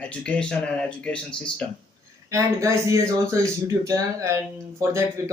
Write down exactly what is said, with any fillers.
education and education system. And guys, he has also his YouTube channel, and for that we talk